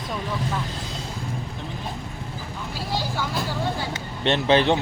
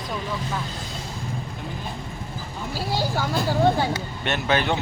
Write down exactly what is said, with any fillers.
બેન ભાઈ જો